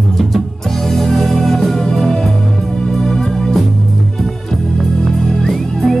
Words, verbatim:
(no speech)